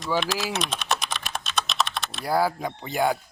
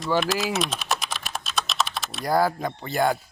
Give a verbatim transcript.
Good morning. Puyat na puyat.